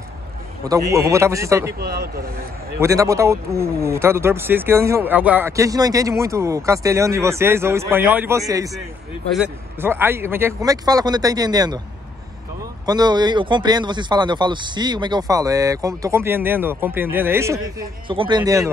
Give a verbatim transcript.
Botar o, eu vou botar vocês. Vou tentar botar o, o tradutor pra vocês, que a gente, aqui a gente não entende muito o castelhano de vocês ou o espanhol de vocês. Mas é, aí, como é que fala quando ele tá entendendo? Quando eu, eu compreendo vocês falando, eu falo sim, como é que eu falo? É, tô compreendendo, compreendendo, é isso? Estou compreendendo.